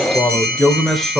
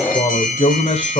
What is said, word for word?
Follow Gilgamesh